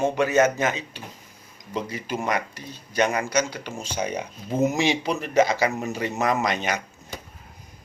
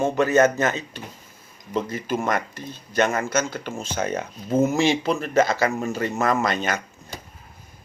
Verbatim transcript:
Mau beriatnya itu, begitu mati, jangankan ketemu saya, bumi pun tidak akan menerima mayatnya.